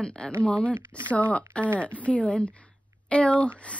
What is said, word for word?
at the moment, so uh, feeling ill,